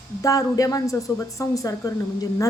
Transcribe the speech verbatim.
दारुड्या माणसासोबत संसार करणं म्हणजे नर